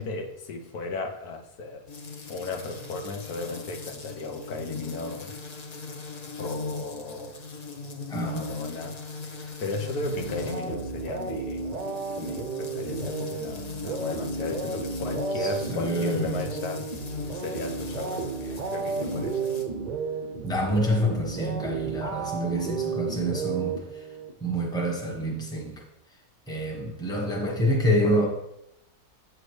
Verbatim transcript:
de si fuera a hacer una performance, obviamente cantaría o Kylie Minogue o Madonna. Pero yo creo que Kylie Minogue sería mi, mi preferencia porque no, no demasiado. Siento que cualquier, cualquier tema de jazz sería algo ya que por ella. Da mucha fantasía en Kylie, la verdad. Siento que sí, sus canciones son muy para hacer lip sync. Eh, lo, la cuestión es que digo,